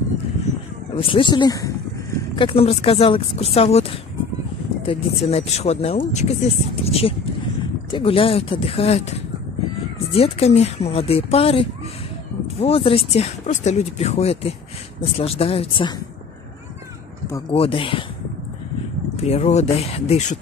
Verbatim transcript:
Вы слышали, как нам рассказал экскурсовод? Это единственная пешеходная улочка здесь, в Тличе, где гуляют, отдыхают с детками, молодые пары в возрасте. Просто люди приходят и наслаждаются погодой, природой, дышат.